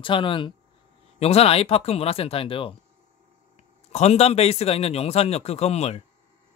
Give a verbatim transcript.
차는 용산 아이파크 문화센터인데요. 건담 베이스가 있는 용산역 그 건물